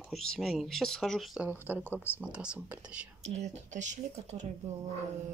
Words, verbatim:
Хочется мягенько. Сейчас схожу в второй корпус с матрасом, притащу. Или тут тащили, который был...